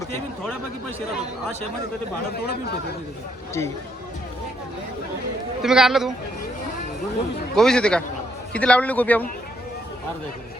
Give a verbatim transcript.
ते बी थोड्यापैकी पैसे राहतात आशेमध्ये कधी भाडं थोडं बी होतं. ठीक. तुम्ही काय आणलं तू? गोबीच होते का? किती लावलेली गोबी आपण? अर्धा एकर.